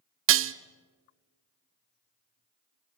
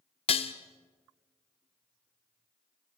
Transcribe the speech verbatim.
(no speech)